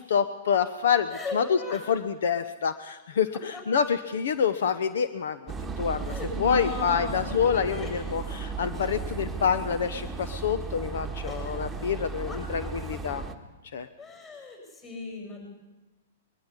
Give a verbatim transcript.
stop a fare, ho detto: "Ma tu stai fuori di testa." Ho detto: "No, perché io devo fa vede" ma ho detto: "Guarda, se vuoi vai da sola, io mi fermo al baretto del Bangladesh qua sotto, mi faccio una birra in tranquillità." Cioè. Sì, ma